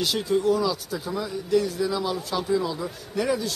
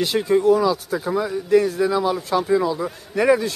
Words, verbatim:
Yeşilköy U on altı takımı Denizli'de nem alıp şampiyon oldu. Neler düşünüyorsunuz?